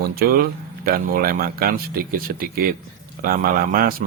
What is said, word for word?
muncul dan mulai makan sedikit-sedikit. Lama-lama